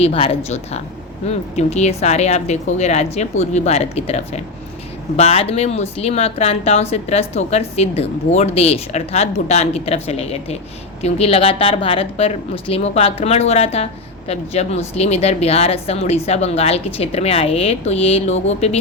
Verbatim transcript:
भारत जो था, क्योंकि ये सारे आप देखोगे राज्य पूर्वी भारत की तरफ है। बाद में मुस्लिम आक्रांताओं से त्रस्त होकर सिद्ध भोट देश अर्थात भूटान की तरफ चले गए थे, क्योंकि लगातार भारत पर मुस्लिमों का आक्रमण हो रहा था। तब जब मुस्लिम इधर बिहार, असम, उड़ीसा, बंगाल के क्षेत्र में आए तो ये लोगों पे भी